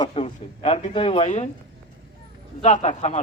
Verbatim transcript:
এর ভিতরে ওয়াইয়ে যাতা খামার